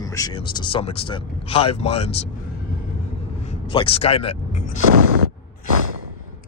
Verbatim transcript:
machines to some extent. Hive minds. It's like Skynet.